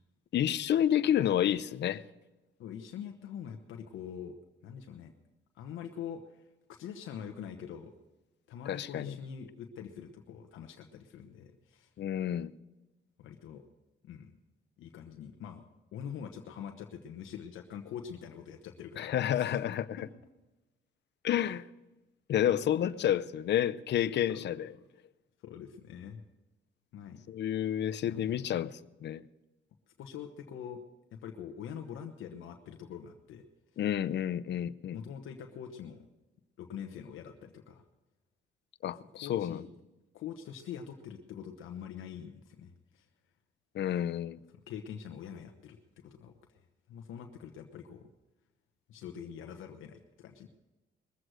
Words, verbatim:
一緒にできるのはいいですね。そう一緒にやった方がやっぱりこう、なんでしょうね。あんまりこう、口出しちゃうのは良くないけど、たまにこう一緒確かに。に打ったりするとこう楽しかったりするんで、うん。割と、うん、いい感じに。まあ、俺の方がちょっとハマっちゃってて、むしろ若干コーチみたいなことやっちゃってるから。いや、でもそうなっちゃうんですよね。経験そう者で。そうですね。まあ、そういう目線で見ちゃうんですよね。スポ少ってこう、やっぱりこう、親のボランティアで回ってるところがあって、うんうんうんうん。もともといたコーチもろくねん生の親だったりとか、そうあ、コーチ、そうなんだ。コーチとして雇ってるってことってあんまりないんですよね。うん。その経験者の親がやってるってことが多くて。まあそうなってくるとやっぱりこう、自動的にやらざるを得ないって感じ